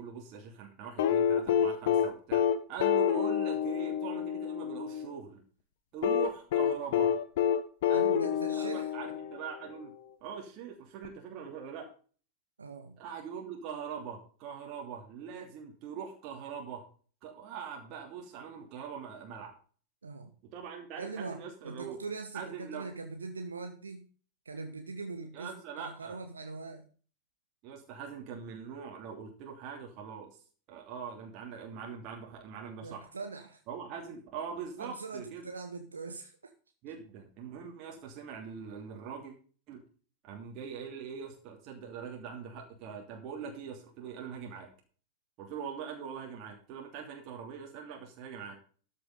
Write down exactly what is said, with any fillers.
له بص يا شيخ احنا واحد اتنين تلاته اربعه خمسه وبتاع. قال له بقول لك ايه بتوع ميكانيكا دول ما بيلاقوش شغل، روح كهرباء. قال له عارف انت بقى قاعد يقول اه الشيخ مش فاكر انت فاكر ولا لا؟ اه قاعد يقول لي كهرباء كهرباء لازم تروح كهرباء، قاعد بقى بص عاملهم الكهرباء ملعب. اه وطبعا انت عارف حازم يا اسطى لو الدكتور ياسر حازم لو كانت بتدي المواد دي كانت بتيجي من يا اسطى لا كهرباء حيوان. يا اسطى حازم كان من نوع لو قلت له حاجه خلاص اه ده انت عندك المعلم ده عنده حق، المعلم ده صح. هو حازم اه بالظبط كده جدا. المهم يا اسطى سمع للراجل قام جاي قايل لي ايه يا اسطى تصدق ده الراجل ده عنده حق، طب بقول لك ايه يا اسطى؟ قلت له ايه؟ قال لي هاجي معاك. قلت له والله؟ قال لي والله هاجي معاك. قلت له انت عارف يعني كهربائيه؟ بس قال لا بس هاجي معاك.